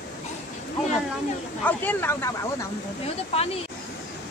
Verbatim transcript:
अब तेल लाउन अब हो न हुन्छ यो त पानी